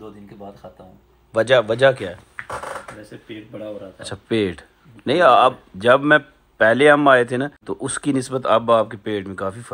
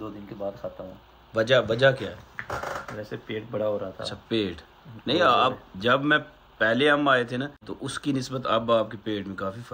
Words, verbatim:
दो दिन के बाद खाता हूँ। वजह वजह क्या है? वैसे पेट बड़ा हो रहा था। अच्छा पेट नहीं, अब जब मैं पहले हम आए थे ना तो उसकी निस्बत अब आपके पेट में काफी